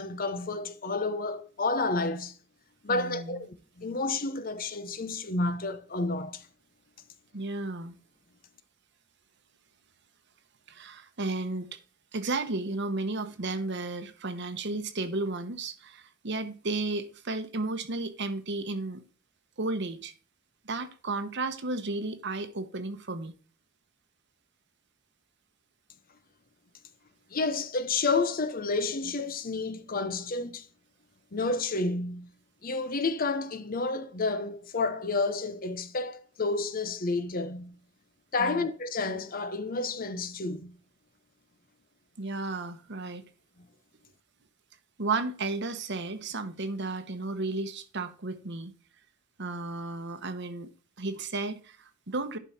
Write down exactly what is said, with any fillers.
and comfort all over all our lives. But in the Hmm. end, emotional connection seems to matter a lot. Yeah. And exactly, you know, many of them were financially stable ones, yet they felt emotionally empty in old age. That contrast was really eye opening for me. Yes, it shows that relationships need constant nurturing. You really can't ignore them for years and expect closeness later. Time and presence are investments too. Yeah, right. One elder said something that, you know, really stuck with me. Uh, I mean, he said, don't